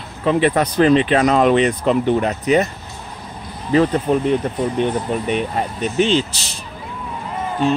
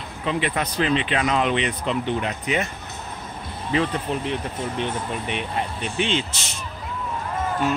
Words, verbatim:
come get a swim, you can always come do that, yeah? Beautiful, beautiful, beautiful day at the beach.